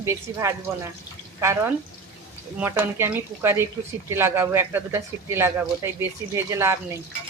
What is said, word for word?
বেশি ভাজবো না, কারণ মটনকে আমি কুকারে একটু সিটি লাগাবো, একটা দুটা সিটি লাগাবো, তাই বেশি ভেজে লাভ নেই।